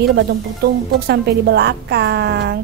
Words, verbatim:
Lebat tumpuk-tumpuk sampai di belakang.